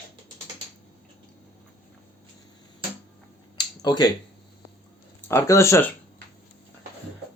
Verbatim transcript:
Okey. Arkadaşlar